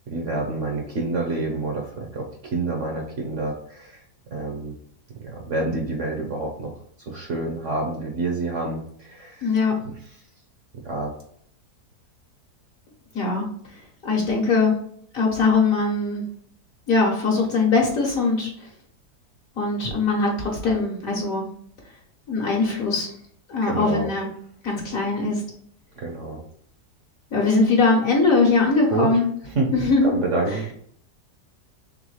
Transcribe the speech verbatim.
wie werden meine Kinder leben oder vielleicht auch die Kinder meiner Kinder. Ähm, ja, werden die die Welt überhaupt noch so schön haben, wie wir sie haben? Ja. Ja. Ja, ich denke, Hauptsache man ja, versucht sein Bestes und, und man hat trotzdem also einen Einfluss, äh, genau. auch wenn er ganz klein ist. Genau. Ja, wir sind wieder am Ende hier angekommen. Dann bedanken.